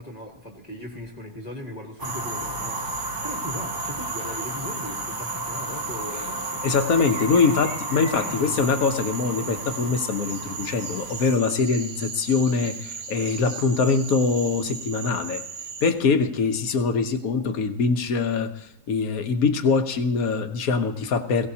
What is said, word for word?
No, il fatto che io finisco un episodio e mi guardo subito quello no. Esattamente, noi infatti, ma infatti questa è una cosa che mo le piattaforme stanno reintroducendo, ovvero la serializzazione e l'appuntamento settimanale. Perché? Perché si sono resi conto che il binge, eh, il binge watching, diciamo, ti fa perdere